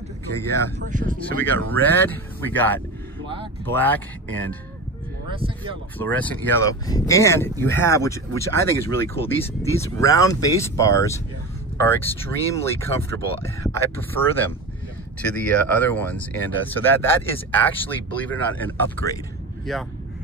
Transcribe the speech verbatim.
Okay, yeah. So we got red, we got black, black and fluorescent yellow. Fluorescent yellow. And you have, which which I think is really cool, these these round base bars yeah. are extremely comfortable. I prefer them yeah. to the uh, other ones. And uh, so that that is actually, believe it or not, an upgrade. Yeah.